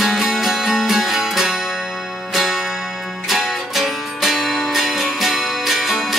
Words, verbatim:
(no speech)